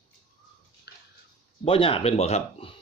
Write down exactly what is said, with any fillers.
บ่ยากเป็นบ่ครับ